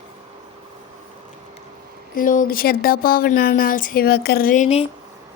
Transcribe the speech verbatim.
ਲੋਕ ਸ਼ਰਧਾ ਭਾਵਨਾ ਨਾਲ ਸੇਵਾ ਕਰ ਰਹੇ ਨੇ।